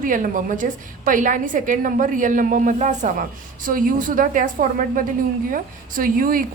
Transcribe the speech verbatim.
Real number, म्हणजेच पहिला आणि सेकंड नंबर रिअल नंबरमधला असावा. सो यू सुद्धा त्याच फॉर्मॅटमध्ये लिहून घेऊया. So you equal